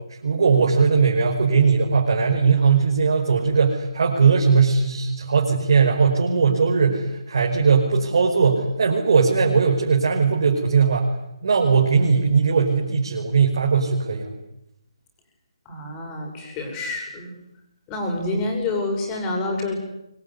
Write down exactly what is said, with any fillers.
如果我手里的美元汇给你的话，本来是银行之间要走这个，还要隔什么十十好几天，然后周末周日还这个不操作。但如果我现在我有这个加密货币的途径的话，那我给你，你给我一个地址，我给你发过去可以了。啊，确实。那我们今天就先聊到这里。